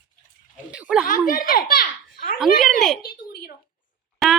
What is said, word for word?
அங்க இருந்து